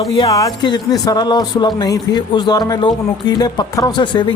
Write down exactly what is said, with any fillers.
अब ये आज की जितनी सरल और सुलभ नहीं थी, उस दौर में लोग नुकीले पत्थरों से सेविंग